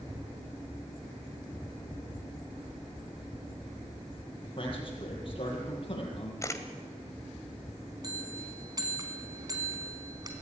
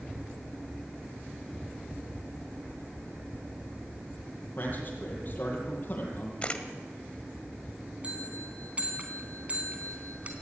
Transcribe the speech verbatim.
Francis Drake started from Plymouth on